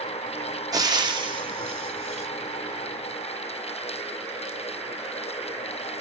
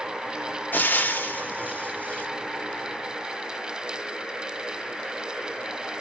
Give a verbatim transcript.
(no speech)